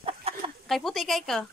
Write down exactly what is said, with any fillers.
Kay puti kay ka.